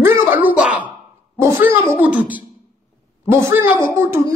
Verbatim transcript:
Bino baluba. Bofinga Mobutu. Bofinga Mobutu.